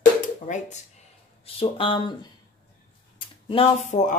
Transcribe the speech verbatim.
All right. So um now for our